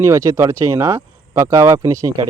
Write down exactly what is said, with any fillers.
வச்சு தொடச்சிங்கன்னா பக்காவாக ஃபினிஷிங் கிடைக்கும்.